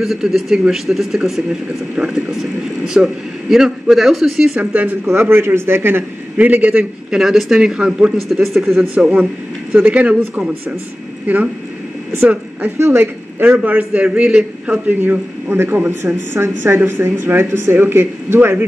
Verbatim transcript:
use it to distinguish statistical significance and practical significance. So, you know, what I also see sometimes in collaborators, they're kind of really getting kind of understanding how important statistics is and so on. So they kind of lose common sense, you know. So I feel like error bars, they're really helping you on the common sense side of things, right? To say, okay, do I really